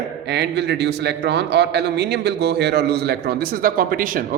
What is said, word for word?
and will reduce electron, or aluminium will go here or lose electron. This is the competition.